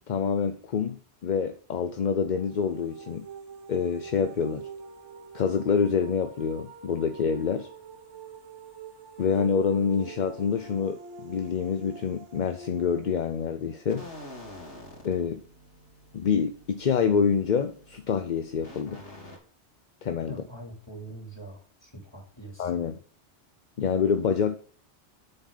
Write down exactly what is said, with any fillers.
tamamen kum ve altında da deniz olduğu için e, şey yapıyorlar. Kazıklar üzerine yapılıyor buradaki evler. Ve hani oranın inşaatında şunu bildiğimiz bütün Mersin gördü yani neredeyse. E, bir iki ay boyunca su tahliyesi yapıldı temelde. Ay boyunca su tahliyesi. Aynen. Yani böyle bacak